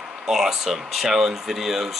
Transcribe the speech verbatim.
awesome challenge videos.